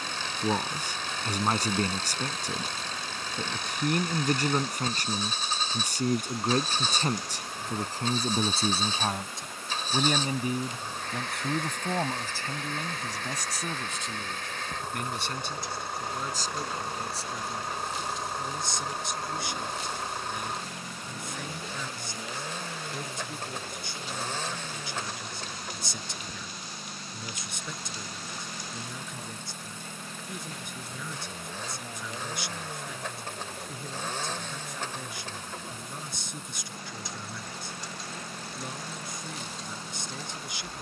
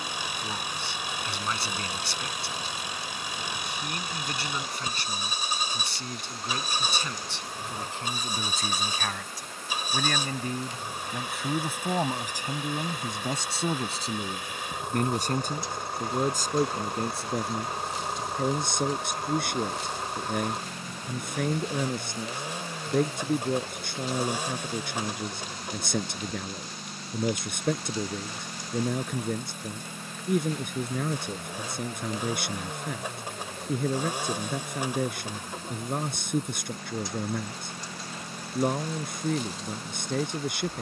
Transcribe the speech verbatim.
was, as might have been expected, that the keen and vigilant Frenchman conceived a great contempt for the king's abilities and character. William, indeed, went through the form of tendering his best service to Louis. Men were sentenced, the words spoken against the government, to plain so excruciate that they, in feigned earnestness, begged to be brought to trial on capital charges and sent to the gallows. The most respectable ones were now convinced that, even if his narrative had some foundation in fact, he had erected on that foundation a vast superstructure of romance. Long and freely about the state of the ship